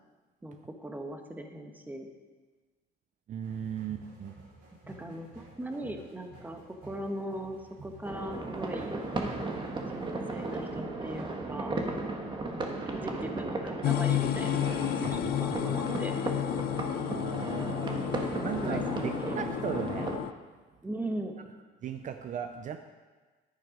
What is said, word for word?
の心を忘れへんし、うーん。だからもうほんまになんか心の底からすごい純粋な人っていうか、ポジティブの塊みたいなのかなと思って。なんか素敵な人よね。うん。人格がじゃ